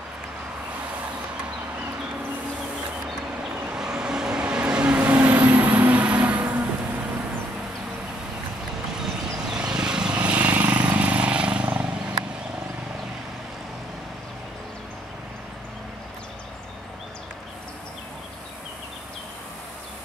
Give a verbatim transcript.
(no speech)